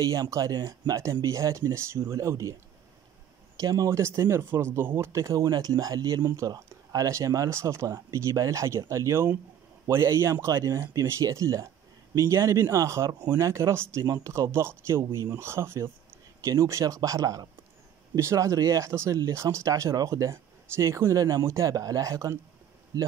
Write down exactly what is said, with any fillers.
أيام قادمة مع تنبيهات من السيول والأودية. كما وتستمر فرص ظهور التكونات المحلية الممطرة على شمال السلطنة بجبال الحجر اليوم ولأيام قادمة بمشيئة الله. من جانب آخر هناك رصد لمنطقة ضغط جوي منخفض جنوب شرق بحر العرب بسرعة الرياح تصل لخمسة عشر عقدة، سيكون لنا متابعة لاحقا له